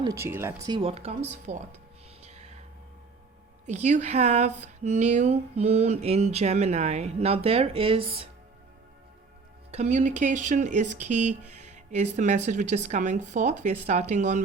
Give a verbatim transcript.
Let's see what comes forth. You have new moon in Gemini. Now there is communication is key, is the message which is coming forth. We are starting on